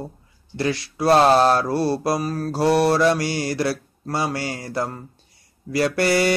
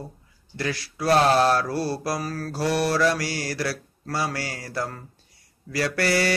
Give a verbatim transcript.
दृष्ट्वा रूपं घोरमीदृक्ममेदं व्यपे